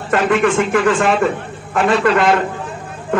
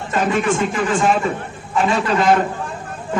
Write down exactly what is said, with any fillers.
चांदी के सिक्के के साथ अनेक बार